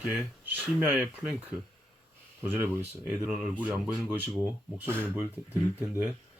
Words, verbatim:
함께 심야의 플랭크 도전해 보겠습니다. 애들은 얼굴이 안 보이는 것이고 목소리는 보일 테, 들릴 텐데